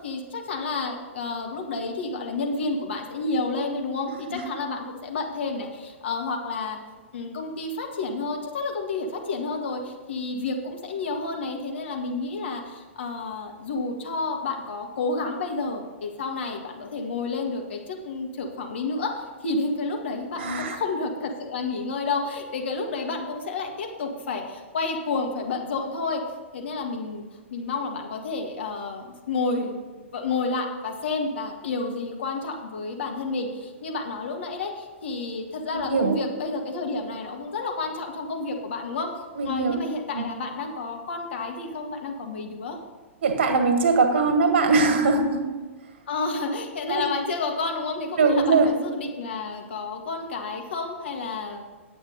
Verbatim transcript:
thì chắc chắn là uh, lúc đấy thì gọi là nhân viên của bạn sẽ nhiều lên đúng không? Thì chắc chắn là bạn cũng sẽ bận thêm này, uh, hoặc là um, công ty phát triển hơn, chắc chắn là công ty phải phát triển hơn rồi thì việc cũng sẽ nhiều hơn này. Thế nên là mình nghĩ là uh, dù cho bạn có cố gắng bây giờ để sau này bạn có thể ngồi lên được cái chức trưởng phòng đi nữa thì đến cái lúc đấy bạn cũng không được thật sự là nghỉ ngơi đâu. Đến cái lúc đấy bạn cũng sẽ lại tiếp tục phải quay cuồng, phải bận rộn thôi. Thế nên là mình mình mong là bạn có thể uh, ngồi ngồi lại và xem là điều gì quan trọng với bản thân mình. Như bạn nói lúc nãy đấy thì thật ra là công việc bây giờ cái thời điểm này nó cũng rất là quan trọng trong công việc của bạn đúng không? Mình à, nhưng mà hiện tại là bạn đang có con cái gì không? Bạn đang có mấy đứa? Hiện tại là mình chưa có con đó bạn. À, hiện tại là bạn chưa có con đúng không? Thì không đúng biết là rồi. Bạn có dự định là có con cái không hay là